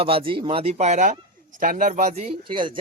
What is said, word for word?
বাজি, মাদি পায়রা, স্ট্যান্ডার্ড বাজি, ঠিক আছে।